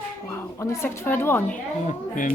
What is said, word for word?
Wow, on jest jak twoja dłoń. O, wiem.